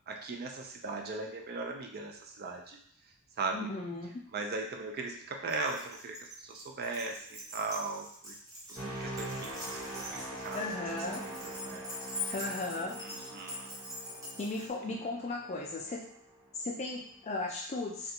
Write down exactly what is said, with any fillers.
aqui nessa cidade, ela é minha melhor amiga nessa cidade, sabe? Uhum. Mas aí também eu queria explicar pra ela, que eu queria que as pessoas soubessem e tal, por, por questões físicas, Aham. Uhum. E me, me conta uma coisa, você tem uh, atitudes